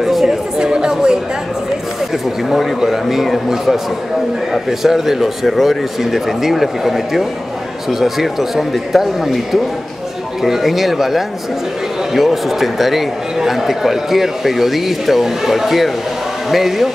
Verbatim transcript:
Esta segunda vuelta... Este Fujimori para mí es muy fácil. A pesar de los errores indefendibles que cometió, sus aciertos son de tal magnitud que en el balance yo sustentaré ante cualquier periodista o cualquier medio